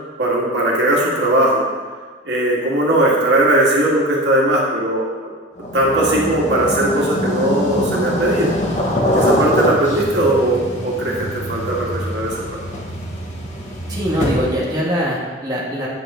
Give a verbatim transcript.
para, para que haga su trabajo. Eh, ¿Cómo no? Estar agradecido nunca está de más, pero tanto así como para hacer cosas que no, no se me han pedido. ¿Esa parte la aprendiste o, o crees que te falta reflexionar esa parte? Sí, no, digo, ya, ya la, la, la